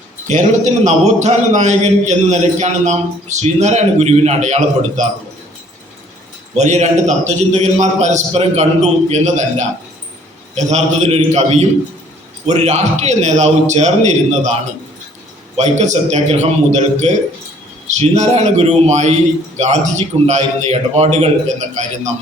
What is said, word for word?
കേരളത്തിൻ്റെ നവോത്ഥാന നായകൻ എന്ന നിലയ്ക്കാണ് നാം ശ്രീനാരായണ ഗുരുവിനെ അടയാളപ്പെടുത്താറുള്ളത്. വലിയ രണ്ട് തത്വചിന്തകന്മാർ പരസ്പരം കണ്ടു എന്നതല്ല, യഥാർത്ഥത്തിൽ ഒരു കവിയും ഒരു രാഷ്ട്രീയ നേതാവും ചേർന്നിരുന്നതാണ് വൈക്കം സത്യാഗ്രഹം മുതൽക്ക് ശ്രീനാരായണ ഗുരുവുമായി ഗാന്ധിജിക്കുണ്ടായിരുന്ന ഇടപാടുകൾ എന്ന കാര്യം നാം